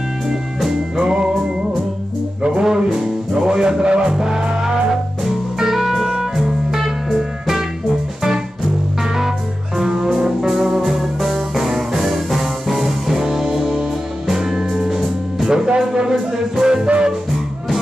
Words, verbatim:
No, no voy, no voy a trabajar. Total con este sueldo